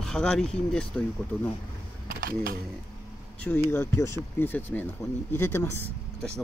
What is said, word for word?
剥がり品ですということの、えー、注意書きを出品説明の方に入れてます。私の